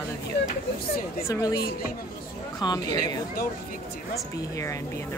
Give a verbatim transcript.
It's a really calm area to be here and be in the